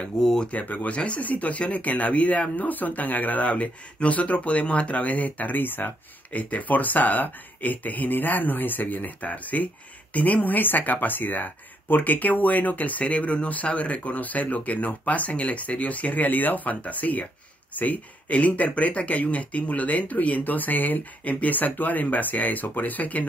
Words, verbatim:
angustia, preocupación, esas situaciones que en la vida no son tan agradables, nosotros podemos a través de esta risa este, forzada este, generarnos ese bienestar, ¿sí? Tenemos esa capacidad, porque qué bueno que el cerebro no sabe reconocer lo que nos pasa en el exterior, si es realidad o fantasía, ¿sí? Él interpreta que hay un estímulo dentro y entonces él empieza a actuar en base a eso. Por eso es que